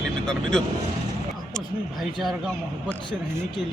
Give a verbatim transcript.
निमित्तानं मी देतो. आपस में भाईचारा मोहब्बत से रहने के लिए